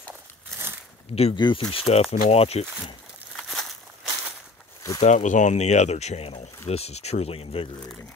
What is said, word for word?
do goofy stuff and watch it. But that was on the other channel. This is truly invigorating.